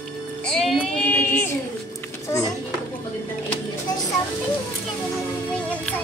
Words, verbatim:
Eh! So, magandang idea. There's something you can bring inside.